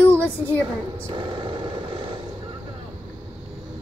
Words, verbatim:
You listen to your parents.